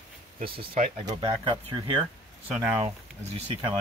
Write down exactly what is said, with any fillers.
This is tight. I go back up through here. So now, as you see, kind of